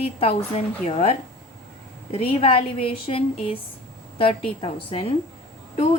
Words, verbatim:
thousand here. Revaluation is thirty thousand. To